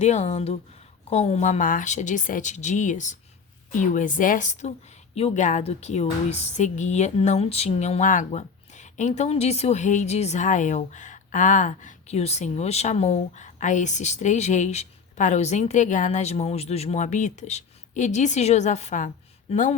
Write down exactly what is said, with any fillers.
rodeando com uma marcha de sete dias, e o exército e o gado que os seguia não tinham água. Então disse o rei de Israel: Ah, que o Senhor chamou a esses três reis para os entregar nas mãos dos moabitas. E disse Josafá: Não